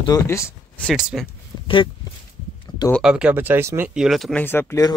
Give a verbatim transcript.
दो इस सीट्स पे, ठीक। तो अब क्या बचा इसमें, ये वाला तो अपना हिसाब क्लियर हो